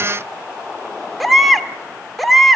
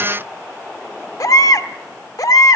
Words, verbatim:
(no speech)